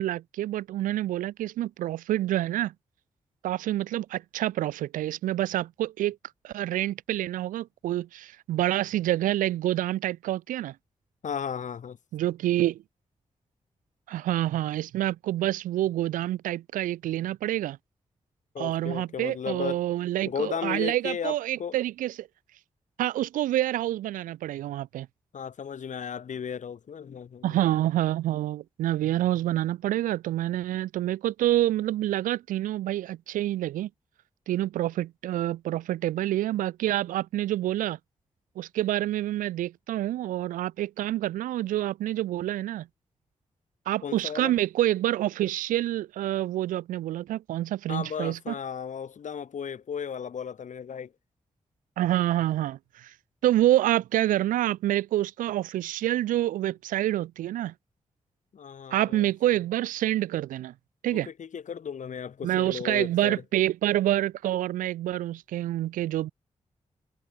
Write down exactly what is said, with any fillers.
लाख के, बट उन्होंने बोला कि इसमें प्रॉफिट जो है ना काफी मतलब अच्छा प्रॉफिट है इसमें। बस आपको एक रेंट पे लेना होगा, कोई बड़ा सी जगह लाइक गोदाम टाइप का होती है ना, हाँ हाँ हाँ हाँ। जो कि हाँ हाँ, इसमें आपको बस वो गोदाम टाइप का एक लेना पड़ेगा। और ओके वहां ओके, पे मतलब लाइक गोदाम लाइक लेके आपको एक आपको। तरीके से, हाँ, उसको वेयर हाउस बनाना पड़ेगा वहां पे। हाँ समझ में आया, आप भी वेयर हाउस में, हाँ हाँ। हाँ हाँ हाँ, ना वेयर हाउस बनाना पड़ेगा। तो मैंने तो मेरे को तो मतलब लगा तीनों भाई अच्छे ही लगे, तीनों प्रॉफिट प्रॉफिटेबल ही है। बाकी आप आपने जो बोला उसके बारे में भी मैं देखता हूँ। और आप एक काम करना, और जो आपने जो बोला है ना, आप कौन सा उसका वाला? मेरे को एक बार ऑफिशियल, वो जो आपने बोला था कौन सा, हाँ फ्रेंच फ्राइज बस, का। हाँ वो सुदामा पोहे पोहे वाला बोला था मैंने, राइट। हाँ हाँ हाँ, तो वो आप क्या करना, आप मेरे को उसका ऑफिशियल जो वेबसाइट होती है ना, आप मेरे को एक बार सेंड कर देना, ठीक है। ओके ठीक है, कर दूंगा मैं आपको मैं सेंड वो उसका एक बार वेबसाइट। पेपर वर्क, और मैं एक बार उसके उनके जो